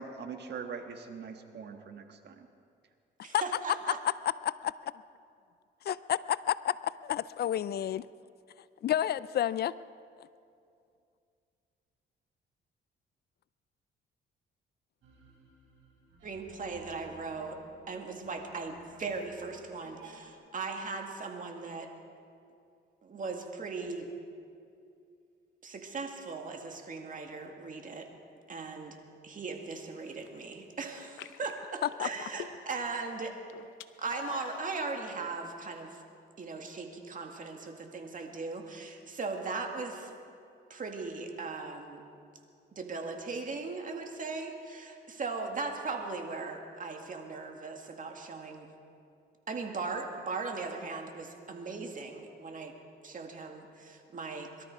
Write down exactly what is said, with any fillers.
I'll make sure I write you some nice porn for next time. That's what we need. Go ahead, Sonia. Screenplay that I wrote, and it was like my very first one. I had someone that was pretty successful as a screenwriter read it, and he eviscerated me. And I'm al- I already have kind of, you know, shaky confidence with the things I do, so that was pretty um, debilitating, I would say. So that's probably where I feel nervous about showing. I mean, Bart, Bart on the other hand was amazing when I showed him my